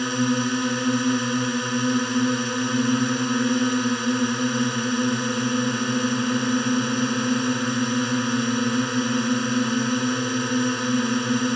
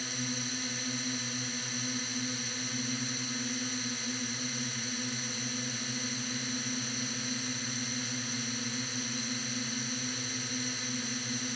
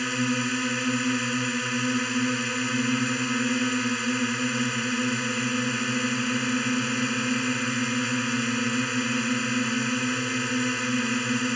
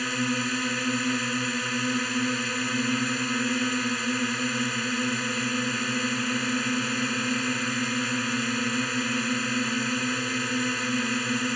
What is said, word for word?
(no speech)